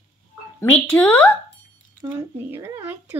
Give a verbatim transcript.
मिठू मिठू